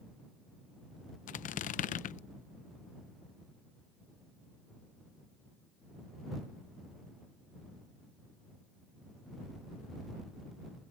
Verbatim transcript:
(no speech)